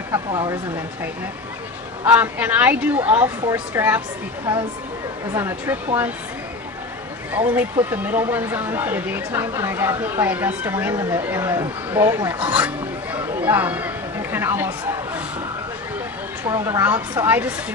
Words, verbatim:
a couple hours and then tighten it. Um, and I do all four straps because I was on a trip once, only put the middle ones on for the daytime, and I got hit by a gust of wind and the, and the bolt went um, and kind of almost twirled around. So I just do